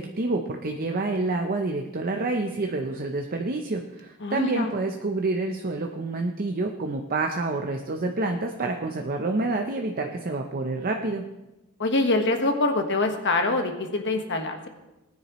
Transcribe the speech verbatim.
efectivo porque lleva el agua directo a la raíz y reduce el desperdicio. También Ajá. puedes cubrir el suelo con un mantillo como paja o restos de plantas para conservar la humedad y evitar que se evapore rápido. Oye, ¿y el riesgo por goteo es caro o difícil de instalarse?